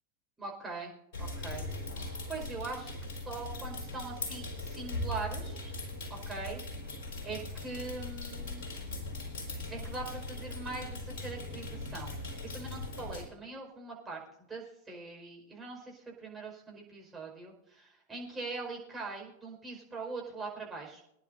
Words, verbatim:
Ok, ok. Pois eu acho que só quando são assim singulares, ok, é que, é que dá para fazer mais essa caracterização. Eu também não te falei, também houve uma parte da série, eu já não sei se foi o primeiro ou o segundo episódio, em que a Ellie cai de um piso para o outro lá para baixo.